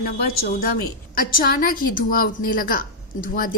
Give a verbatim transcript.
Number चौदह में अचानक ही धुआं उठने लगा। धुआं